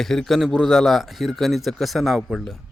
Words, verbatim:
हिरकणी बुरुजाला हिरकणीचं कसं नाव पडलं?